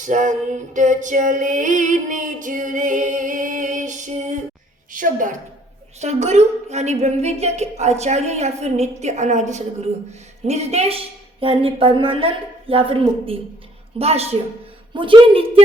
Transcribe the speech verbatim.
संत चले निज देश। शब्दार्थ। सदगुरु यानी ब्रह्म विद्या के आचार्य या फिर नित्य अनादि सदगुरु। निज देश यानी परमानंद या फिर मुक्ति। भाष्य। मुझे नित्य